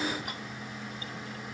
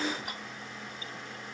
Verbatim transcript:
(no speech)